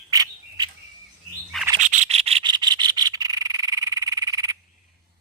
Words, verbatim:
(no speech)